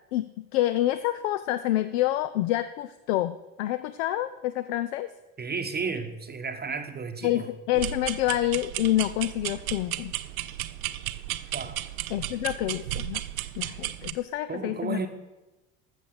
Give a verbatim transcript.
Y que en esa fosa se metió Jacques Cousteau. ¿Has escuchado ese francés? Sí, sí, sí, era fanático de chico. Él, él se metió ahí y no consiguió funding. Wow. Eso es lo que dicen, ¿no? La gente. Tú sabes que se dice. ¿Cómo es?